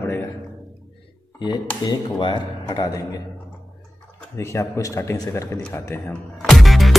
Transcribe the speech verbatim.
पड़ेगा। ये एक वायर हटा देंगे। देखिए आपको स्टार्टिंग से करके दिखाते हैं हम।